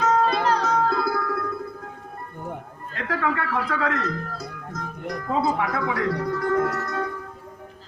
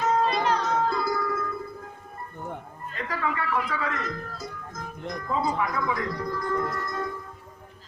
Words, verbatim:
एते टंका खर्च करी को को पाठ पढ़े